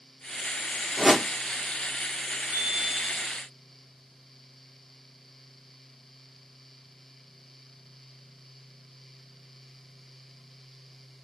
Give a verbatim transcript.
(no speech)